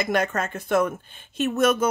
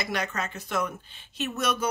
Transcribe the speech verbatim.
Nutcracker, so he will go